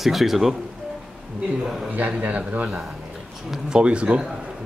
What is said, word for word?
Six weeks ago? Four weeks ago?